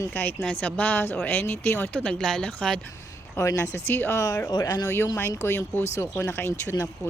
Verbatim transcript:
kahit nasa bus or anything, or ito naglalakad, or nasa C R, or ano, yung mind ko, yung puso ko, naka-intune na po